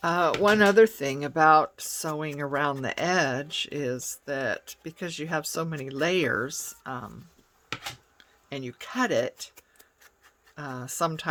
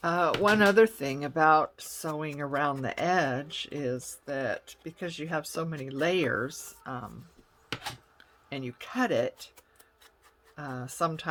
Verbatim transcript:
Uh, one other thing about sewing around the edge is that because you have so many layers um, and you cut it, uh, sometimes